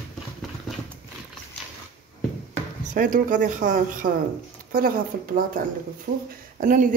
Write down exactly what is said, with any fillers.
صافي دروك غادي نخرجها في البلا تاع الفوغ انني